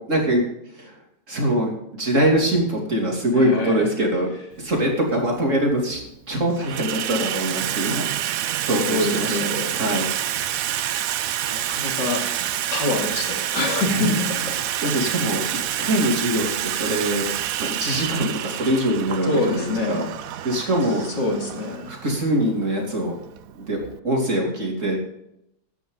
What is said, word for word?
なんかその時代の進歩っていうのはすごいことですけど、それとかまとめるの超大変だったと思いますけど、そうそうですね。はい。なかなかパワーでしたよ。しかもいっかいの授業ってそれでいちじかんとかそれ以上になるわけですから。でしかもそうですね。複数人のやつをで音声を聞いて